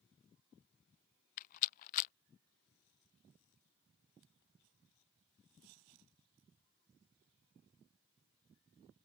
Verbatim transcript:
(no speech)